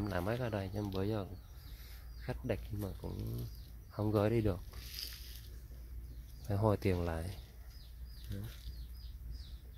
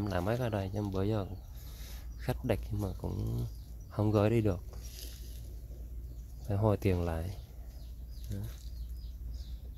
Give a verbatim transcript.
làm mấy cái đây chứ bữa giờ khách đặt mà cũng không gửi đi được, phải hồi tiền lại.